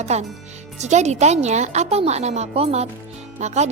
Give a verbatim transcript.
Jika ditanya apa makna makomat, maka